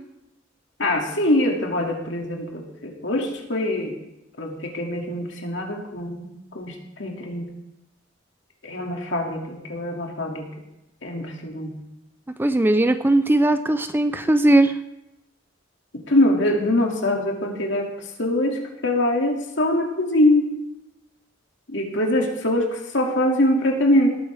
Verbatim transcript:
Ah, sim, eu estava, olha, por exemplo, hoje foi, pronto, fiquei mesmo impressionada com, com isto de catering. É uma fábrica, aquilo é uma fábrica. É impressionante. Ah, pois imagina a quantidade que eles têm que fazer. Tu não, não sabes a quantidade de pessoas que trabalham só na cozinha. E depois as pessoas que só fazem um tratamento.